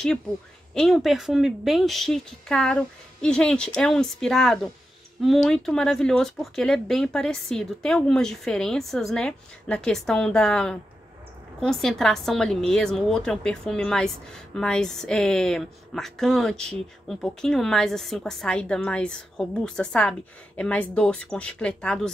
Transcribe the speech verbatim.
tipo em um perfume bem chique, caro. E, gente, é um inspirado muito maravilhoso, porque ele é bem parecido. Tem algumas diferenças, né, na questão da concentração ali mesmo. O outro é um perfume mais, mais é, marcante, um pouquinho mais assim, com a saída mais robusta, sabe? É mais doce, com chicletado.